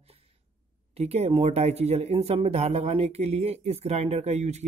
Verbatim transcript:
ठीक है, मोर्टाइज चीजल, इन सब में धार लगाने के लिए इस ग्राइंडर का यूज किया